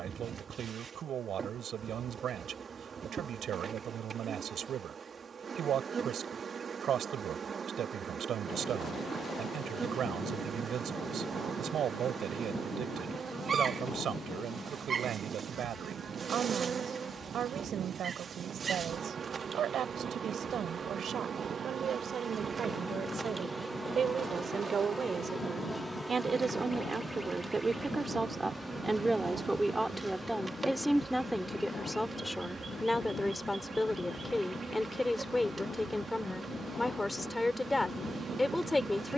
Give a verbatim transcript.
The clear, cool waters of Young's Branch, a tributary of the Little Manassas River. He walked briskly, crossed the brook, stepping from stone to stone, and entered the grounds of the Invincibles. The small boat that he had predicted put out from Sumter and quickly landed at the Battery. On Mars, our reasoning faculties, that is, are apt to be stunned or shocked when we are suddenly frightened or excited. They leave us and go away, as it were, and it is only afterward that we pick ourselves up and realize what we ought to have done. It seemed nothing to get herself to shore, now that the responsibility of Kitty and Kitty's weight were taken from her. My horse is tired to death. It will take me three